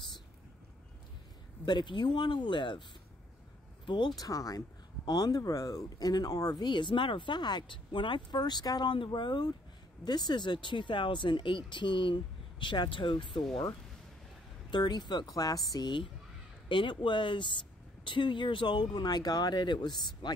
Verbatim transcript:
But if you want to live full-time on the road in an R V, as a matter of fact, when I first got on the road, this is a two thousand eighteen Chateau Thor, thirty foot Class C, and it was two years old when I got it. It was like